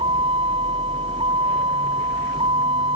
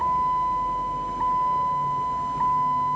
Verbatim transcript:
(no speech)